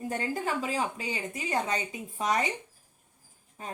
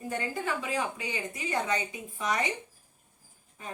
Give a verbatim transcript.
இந்த ரெண்டு நம்பரையும் அப்படியே எடுத்து we are writing five